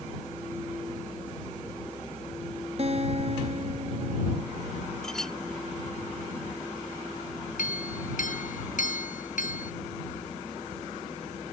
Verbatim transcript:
(no speech)